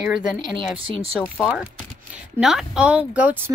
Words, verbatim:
than any I've seen so far. Not all goat's